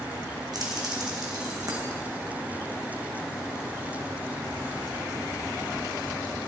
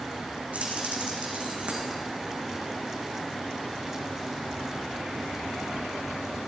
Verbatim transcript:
(no speech)